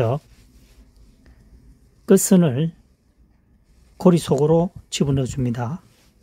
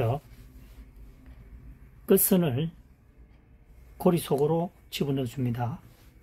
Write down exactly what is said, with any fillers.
끝선을 고리 속으로 집어넣어 줍니다.